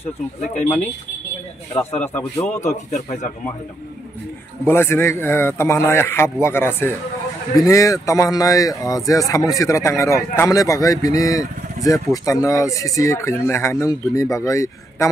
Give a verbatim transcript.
Sumple kaimani rasta rasta bujo to kitar paisa kemahidam. Bola sini tamahna hab wagarase. Bini tamahna je samung sitra tangaro. Tamane bagai bini je postan sisi kayaknya hanung bini bagai